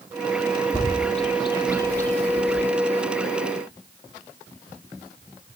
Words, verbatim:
(no speech)